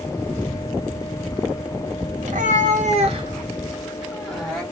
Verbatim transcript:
(no speech)